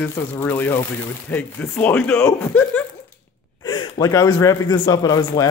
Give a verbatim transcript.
This was really hoping it would take this long to open. Like I was wrapping this up and I was laughing.